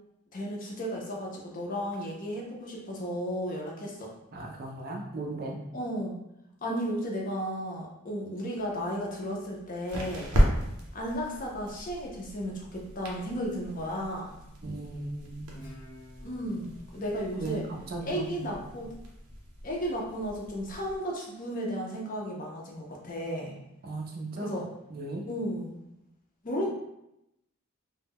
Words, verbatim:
되는 주제가 있어가지고 너랑 얘기해보고 싶어서 연락했어. 아, 그런 거야? 뭔데? 어, 아니 요새 내가 어, 우리가 나이가 들었을 때 안락사가 시행이 됐으면 좋겠다는 생각이 드는 거야. 음, 음, 내가 왜 요새 갑자기? 애기 낳고 애기 낳고 나서 좀 삶과 죽음에 대한 생각이 많아진 것 같아. 아, 진짜? 그래서 왜? 어, 모르